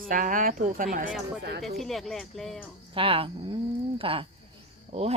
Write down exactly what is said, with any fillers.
สาธุขนาดแต่ที่แรกๆแล้วค่ะอืมค่ะโอ้